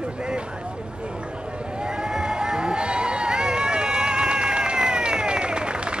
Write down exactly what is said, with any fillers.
you very much indeed.